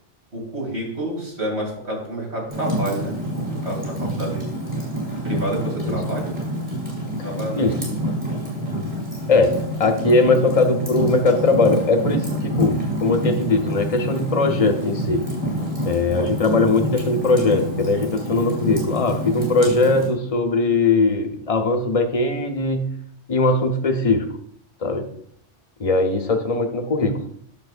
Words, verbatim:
O currículo é mais focado para o mercado de trabalho, né? No caso, na faculdade privada que você trabalha. trabalha isso. É, aqui é mais focado para o mercado de trabalho. É por isso que, tipo, como eu tinha te dito, né? Questão de projeto em si. É, a gente trabalha muito em questão de projeto, porque daí a gente adiciona no currículo. Ah, fiz um projeto sobre avanço back-end e um assunto específico, sabe? E aí isso adiciona muito no currículo.